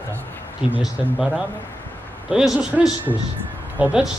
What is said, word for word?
Kim jest ten baranek? To Jezus Chrystus. Obecny